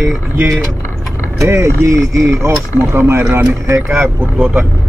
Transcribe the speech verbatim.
J E I Osmo-kameraa, niin ei käy kun tuota